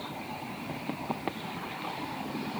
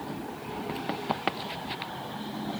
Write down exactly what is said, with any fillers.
(no speech)